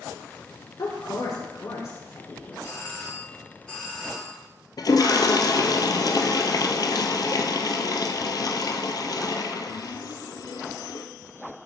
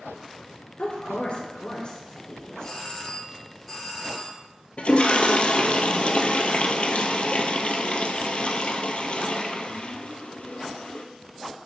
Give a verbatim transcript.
Of course, of course.